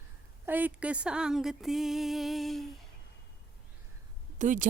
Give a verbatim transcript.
ऐक सांगते तुझ्या